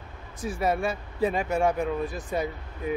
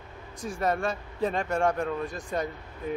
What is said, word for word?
sizlerle gene beraber olacağız sevgili